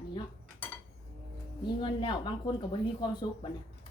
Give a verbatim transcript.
นี่เนาะมีเงินแล้วบางคนก็บ่ได้มีความสุขบัดนี้